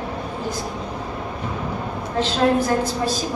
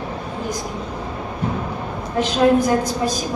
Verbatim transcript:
Лиса. Большое им за это спасибо.